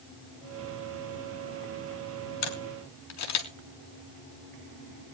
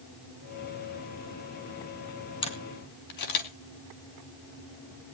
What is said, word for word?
(no speech)